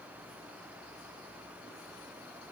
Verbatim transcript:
(no speech)